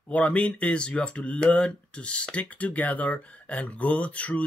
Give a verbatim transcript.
What I mean is you have to learn to stick together and go through